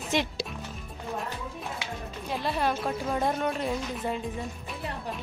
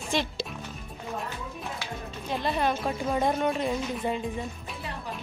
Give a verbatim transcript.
ಸಿಟ್ ಎಲ್ಲ ಹ್ಯಾಂಗೆ ಕಟ್ ಮಾಡ್ಯಾರ ನೋಡ್ರಿ, ಹೆಂಗೆ ಡಿಸೈನ್ ಡಿಸೈನ್